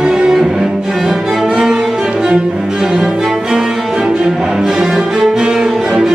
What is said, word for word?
(no speech)